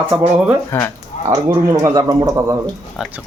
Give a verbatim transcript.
বাচ্চা বড় হবে, হ্যাঁ, আর গরু মনে করেন আপনার মোটা তাজা হবে। আচ্ছা,